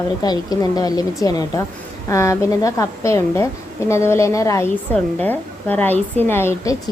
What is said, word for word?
അവർ കഴിക്കുന്നുണ്ട്. വല്യമ്മച്ചിയാണ് കേട്ടോ. പിന്നെ എന്താ കപ്പയുണ്ട്, പിന്നെ അതുപോലെ തന്നെ റൈസുണ്ട്. അപ്പോൾ റൈസിനായിട്ട്